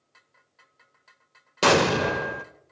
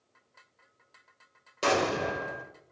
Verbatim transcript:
(no speech)